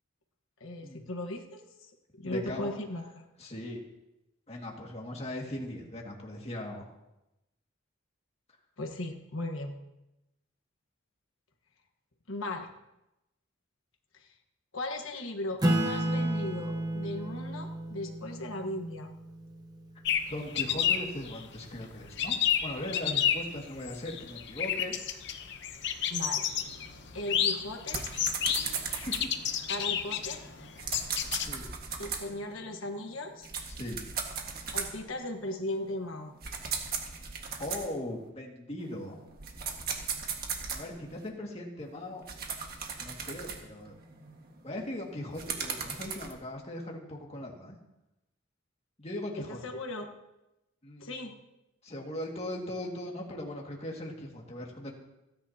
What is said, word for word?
Eh, si tú lo dices, yo no ¿De te qué puedo hago? decir nada. Sí, venga, pues vamos a decir diez, venga, por decir algo. Pues sí, muy bien. Vale. ¿Cuál es el libro más vendido del mundo después de la Biblia? Don Quijote de Cervantes, creo que es, ¿no? Bueno, lee las respuestas, no vaya a ser que me equivoque. Vale. El Quijote, Harry Potter, Sí, El Señor de los Anillos sí. o Citas del presidente Mao. Oh, vendido. A ver, quizás el presidente Mao, no creo, pero... Voy a decir Don Quijote, pero no sé si me acabaste de dejar un poco con la duda, ¿eh? Yo digo el ¿Estás Quijote. seguro? Mm, Sí. Seguro del todo, del todo, del todo no, pero bueno, creo que es el Quijote. Voy a responder